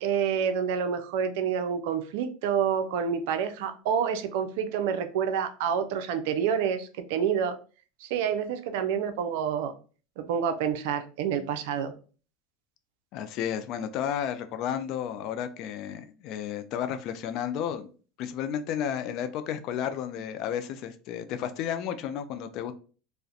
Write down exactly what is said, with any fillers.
eh, donde a lo mejor he tenido algún conflicto con mi pareja o ese conflicto me recuerda a otros anteriores que he tenido. Sí, hay veces que también me pongo, me pongo a pensar en el pasado. Así es. Bueno, estaba recordando ahora que eh, estaba reflexionando, principalmente en la, en la época escolar, donde a veces este, te fastidian mucho, ¿no? Cuando te